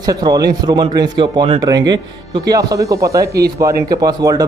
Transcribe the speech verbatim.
Seth Rollins Roman Reigns के opponent रहेंगे, क्योंकि आप सभी को पता है कि इस बार इनके पास वर्ल्ड